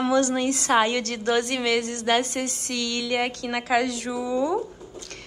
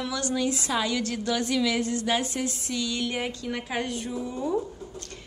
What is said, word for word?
Estamos no ensaio de doze meses da Cecília aqui na Caju.